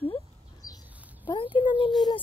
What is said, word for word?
Hmm? Parang tinanim nila